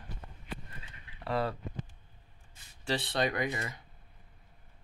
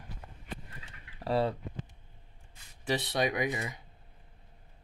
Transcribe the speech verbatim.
uh, this site right here.